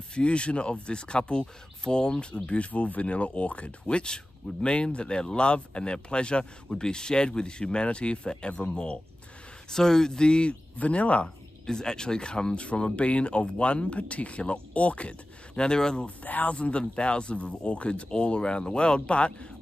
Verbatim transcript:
fusion of this couple formed the beautiful vanilla orchid, which would mean that their love and their pleasure would be shared with humanity forevermore. So the vanilla is actually comes from a bean of one particular orchid. Now there are thousands and thousands of orchids all around the world, but